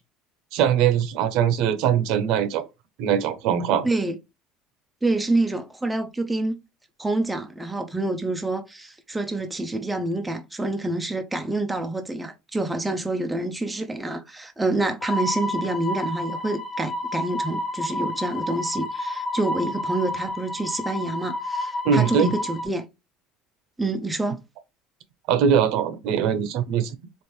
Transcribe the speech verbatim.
像那好像是战争那一种那种状况。对，对，是那种。后来我就跟朋友讲，然后朋友就是说说就是体质比较敏感，说你可能是感应到了或怎样，就好像说有的人去日本啊，呃，那他们身体比较敏感的话，也会感感应成就是有这样的东西。就我一个朋友，他不是去西班牙嘛，他嗯，对。住的一个酒店，嗯，你说。哦，对对，我懂了，你因为你说意思。